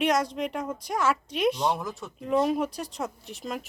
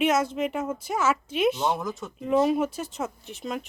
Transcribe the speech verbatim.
আসবে এটা হচ্ছে আটত্রিশ, লং হলো ছত্রিশ, লং হচ্ছে ছত্রিশ, মানে